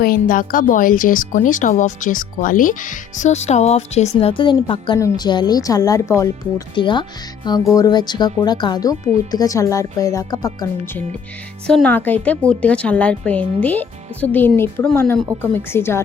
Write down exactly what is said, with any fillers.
పోయిందాక boil చేసుకొని stove off చేసుకోవాలి. So stove off చేసిన తర్వాత దీన్ని పక్కన ఉంచేయాలి. చల్లారిపోవాలి పూర్తిగా, గోరువెచ్చగా కూడా కాదు, పూర్తిగా చల్లారిపోయేదాకా పక్కన ఉంచండి. సో నాకైతే పూర్తిగా చల్లారిపోయింది. సో దీన్ని ఇప్పుడు మనం ఒక మిక్సీ జార్